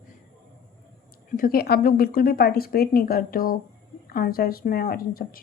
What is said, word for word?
क्योंकि आप लोग बिल्कुल भी पार्टिसिपेट नहीं करते हो आंसर्स में और इन सब चीज़